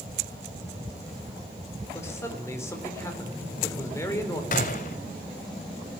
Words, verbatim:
But suddenly something happened that was very annoying.